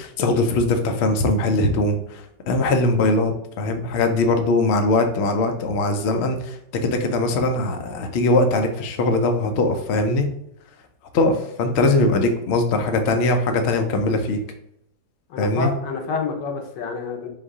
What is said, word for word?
تاخد الفلوس دي تفتح فيها مثلا محل هدوم، آه، محل موبايلات، فاهم؟ الحاجات دي برضو مع الوقت مع الوقت او مع الزمن انت كده كده مثلا ه- هتيجي وقت عليك في الشغل ده وهتقف، فاهمني؟ هتقف، فانت لازم يبقى ليك مصدر حاجة تانية وحاجة تانية مكملة فيك. انا فا... فاهمني؟ انا فاهمك اه، بس يعني